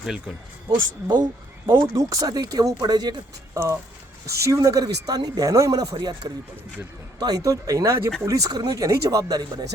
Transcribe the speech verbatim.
બિલકુલ. બહુ બહુ બહુ દુઃખ સાથે કહેવું પડે છે કે શિવનગર વિસ્તારની બહેનોએ મને ફરિયાદ કરવી પડે. તો અહીં તો અહીંના જે પોલીસ કર્મીઓ છે એની જવાબદારી બને છે.